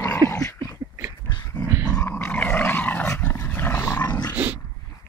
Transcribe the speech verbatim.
(no speech)